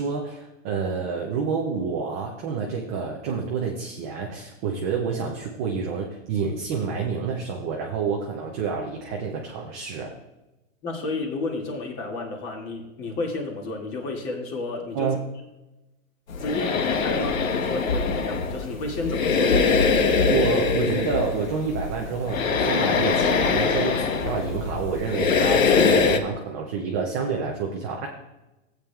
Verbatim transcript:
说，呃，如果我中了这个这么多的钱，我觉得我想去过一种隐姓埋名的生活，然后我可能就要离开这个城市。那所以，如果你中了一百万的话，你你会先怎么做？你就会先说，你就哦，直接跑在南方，还是说你会怎么样？就是你会先怎么做？我我觉得我中一百万之后，我先把这个钱先存到银行，我认为它存在银行可能是一个相对来说比较安